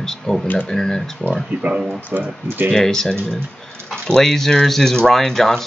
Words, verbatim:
Just opened up Internet Explorer. He probably wants that. He yeah, he said he did. Blazers is Ryan Johnson.